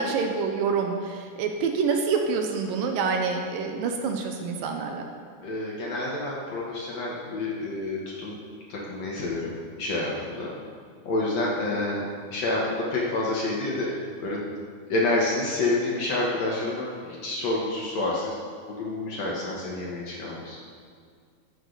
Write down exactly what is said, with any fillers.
şey bu yorum. Eee, peki nasıl yapıyorsun bunu? Yani, eee, nasıl tanışıyorsun insanlarla? Eee, genelde ben profesyonel bir, eee, tutum takınmayı severim iş hayatında. O yüzden, eee, iş hayatında pek fazla şey değil de böyle enerjisini sevdiğim iş arkadaşlarımı hiç sorgusuz sualsiz, "Bugün bu müsaitsen seni yemeğe çıkar mıyız?"